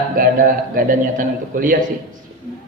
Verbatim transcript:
Gak ada, gak ada niatan untuk kuliah sih.